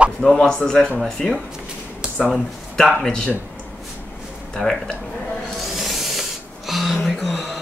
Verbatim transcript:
With no monsters left on my field, summon Dark Magician. Direct attack. Oh my god.